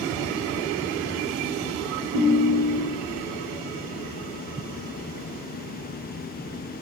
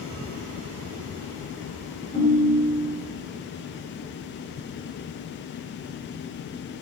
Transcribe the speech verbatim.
(no speech)